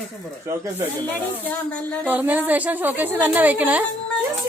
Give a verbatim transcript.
തുറന്നതിന് ശേഷം ഷോക്കേസിൽ തന്നെ വെക്കണേ.